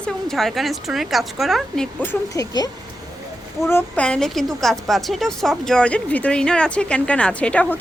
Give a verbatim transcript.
এবং ঝাড়খান স্টোনের কাজ করা নেক পোষণ থেকে পুরো প্যানেলে কিন্তু কাজ পাচ্ছে। এটা সফট জর্জেট, ভিতরে ইনার আছে, ক্যানক্যান আছে। এটা